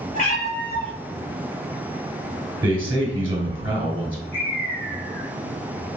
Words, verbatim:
They say he's on the prowl once more.